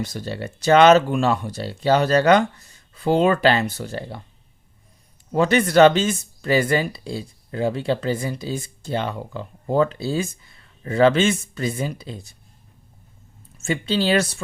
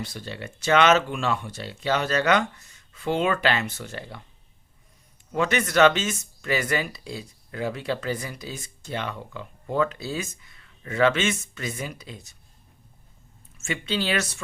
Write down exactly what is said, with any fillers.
हो जाएगा, चार गुना हो जाएगा, क्या हो जाएगा, फोर टाइम्स हो जाएगा। What is rabies present as, Ravi का प्रेजेंट एज क्या होगा, what is rabies present as, fifteen years